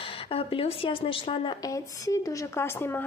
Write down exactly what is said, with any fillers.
Плюс я знайшла на Etsy дуже класний магазин.